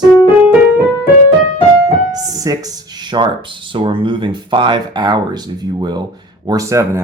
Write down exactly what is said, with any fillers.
six sharps. So we're moving five hours, if you will, or seven